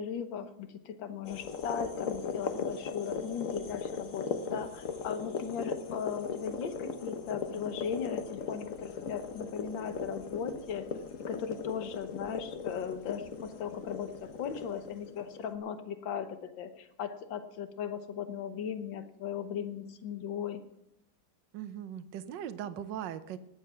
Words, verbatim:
перерывов, где ты там можешь встать, там, сделать небольшую разминку и дальше работать, да. А, например, у тебя есть какие-то приложения на телефоне, которые тебя напоминают о работе, и которые тоже, знаешь, даже после того, как работа закончилась, они тебя все равно отвлекают от, этой, от, от твоего свободного времени, от твоего времени с семьей? Мгм. Ты знаешь, да, бывают